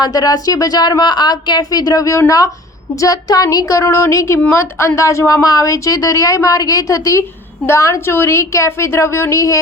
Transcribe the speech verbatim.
આંતરરાષ્ટ્રીય બજારમાં આ કેફી દ્રવ્યોના જથ્થાની કરોડોની કિંમત અંદાજવામાં આવે છે। દરિયાઈ માર્ગે થતી દાણચોરી કેફી દ્રવ્યોની